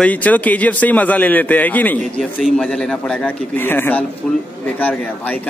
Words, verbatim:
तो चलो केजीएफ से ही मजा ले लेते हैं कि नहीं? केजीएफ से ही मजा लेना पड़ेगा क्योंकि ये साल फुल बेकार गया भाई का।